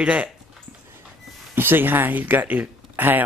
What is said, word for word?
that. You see how he's got his